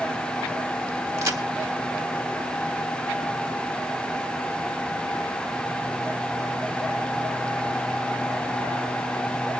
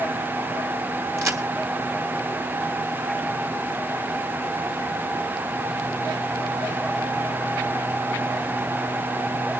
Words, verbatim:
(no speech)